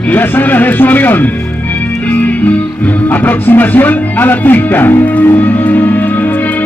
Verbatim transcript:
las alas de su avión. Aproximación a la pista.